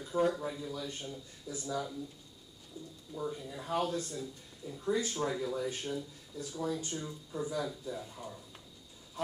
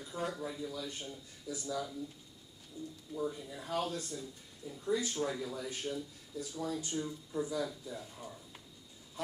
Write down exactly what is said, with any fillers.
current regulation is not working, and how this in, increased regulation is going to prevent that harm.